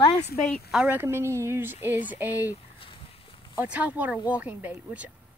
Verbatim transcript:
Last bait I recommend you use is a a topwater walking bait, which